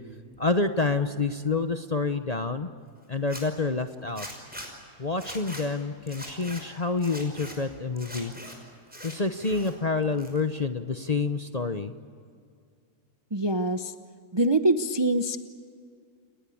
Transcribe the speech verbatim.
Other times, they slow the story down and are better left out. Watching them can change how you interpret a movie. It's like seeing a parallel version of the same story. Yes, deleted scenes